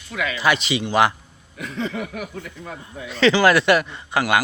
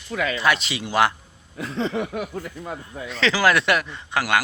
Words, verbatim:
ผู้ใดท่าชิงวะผู้ใดมาจากไหนมาจากข้างหลัง